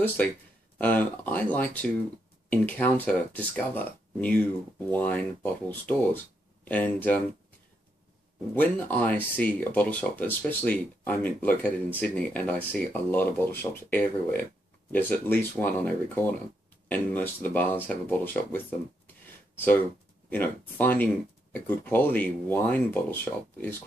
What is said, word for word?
Firstly, uh, I like to encounter, discover new wine bottle stores. And um, when I see a bottle shop, especially I'm in, located in Sydney, and I see a lot of bottle shops everywhere, there's at least one on every corner, and most of the bars have a bottle shop with them. So, you know, finding a good quality wine bottle shop is